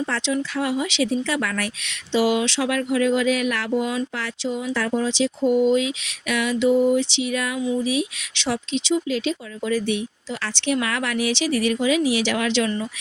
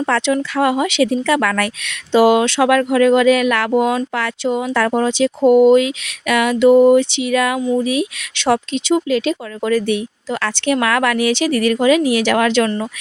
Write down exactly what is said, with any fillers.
পাচন খাওয়া হয় সেদিনকা বানাই। তো সবার ঘরে ঘরে লবণ, পাচন, তারপর হচ্ছে খই, দই, চিড়া, মুড়ি সব কিছু প্লেটে করে করে দিই। তো আজকে মা বানিয়েছে দিদির ঘরে নিয়ে যাওয়ার জন্য।